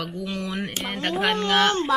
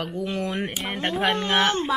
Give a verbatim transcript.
bagungon and daghan nga